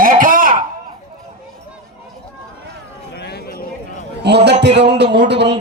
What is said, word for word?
మొదటి రౌండ్ మూడు